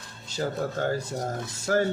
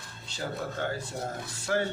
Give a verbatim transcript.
Shout out tayo sa silent